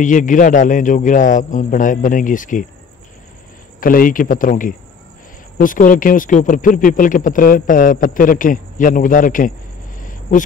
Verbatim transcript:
ये गिरा डालें, जो गिरा बनाए बनेगी इसकी कलई के पत्तरों की, उसको रखें। उसके ऊपर फिर पीपल के पत्ते पत्ते रखें या नुगदा रखें।